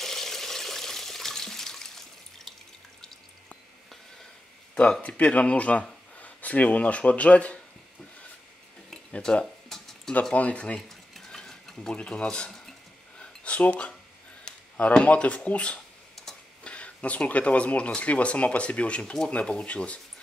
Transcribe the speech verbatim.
Так, теперь нам нужно сливу нашу отжать. Это дополнительный будет у нас сок, аромат и вкус. Насколько это возможно, слива сама по себе очень плотная получилась.